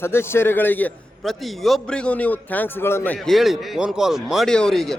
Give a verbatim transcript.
ಸದಸ್ಯರುಗಳಿಗೆ ಪ್ರತಿಯೊಬ್ಬರಿಗೂ ನೀವು ಥ್ಯಾಂಕ್ಸ್ಗಳನ್ನು ಹೇಳಿ ಫೋನ್ ಕಾಲ್ ಮಾಡಿ ಅವರಿಗೆ